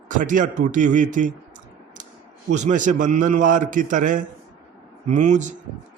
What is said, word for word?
खटिया टूटी हुई थी, उसमें से बंधनवार की तरह मूंज